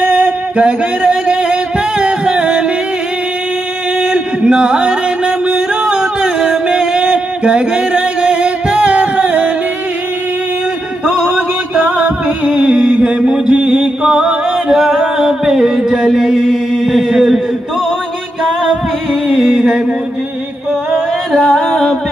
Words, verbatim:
कगर गए थे खलील नार नमरूद में, कगर गए थे खलील। तू ही काफी है मुझको रब्बे जलील, तू ही काफी है मुझको रब्बे